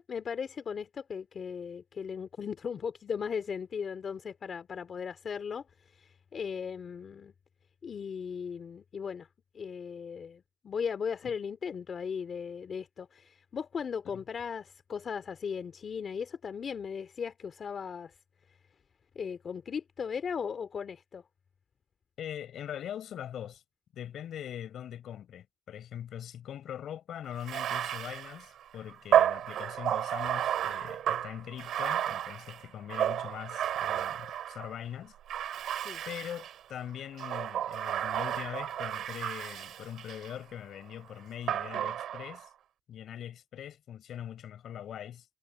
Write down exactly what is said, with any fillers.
Me parece con esto que, que, que le encuentro un poquito más de sentido entonces para, para poder hacerlo. Em, y, y bueno, eh, voy a, voy a hacer el intento ahí de, de esto. Vos cuando Sí. comprás cosas así en China y eso también me decías que usabas eh, con cripto, ¿era o, o con esto? Eh, en realidad uso las dos, depende de dónde compre. Por ejemplo, si compro ropa, normalmente uso Binance porque la aplicación que usamos eh, está en cripto, entonces te conviene mucho más eh, usar Binance. Sí. Pero también eh, la última vez compré por un proveedor que me vendió por medio de AliExpress y en AliExpress funciona mucho mejor la Wise.